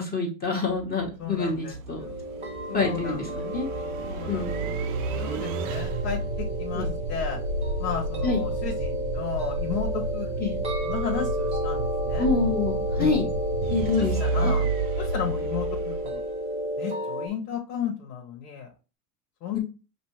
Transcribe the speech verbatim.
そういったな部分でちょっと控えてるんですかね。うん。そうですね。帰ってきまうん。して、まあ、そはい。の主人の妹夫婦ええ。の話をしたんですね。おお、はい。で、どうそしたら、ですか？そしたらもう妹夫婦、え、ジョイントアカウントなのに、そん